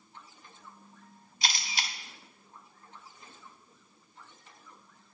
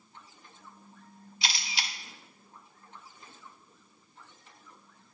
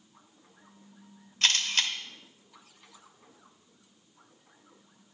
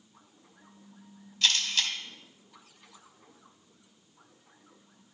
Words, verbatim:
(no speech)